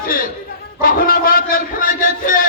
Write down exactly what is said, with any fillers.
কখনো বা জেলখানায় গেছে।